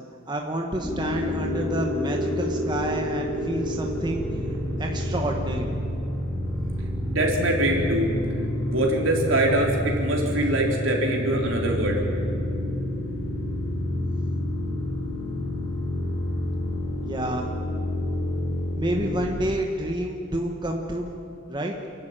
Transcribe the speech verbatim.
I want to stand under the magical sky and feel something extraordinary. That's my dream too. Watching the sky dance, it must feel like stepping into another world. Yeah, maybe one day dream do come true, right?